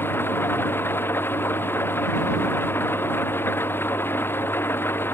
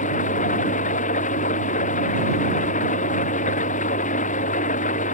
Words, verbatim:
(no speech)